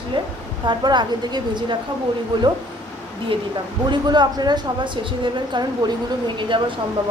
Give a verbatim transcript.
তারপর আগে থেকে ভেজে রাখা বড়িগুলো দিয়ে দিলাম। বড়িগুলো আপনারা সবার শেষে দেবেন, কারণ বড়িগুলো ভেঙে যাওয়ার সম্ভাবনা